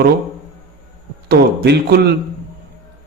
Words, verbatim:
करो तो बिल्कुल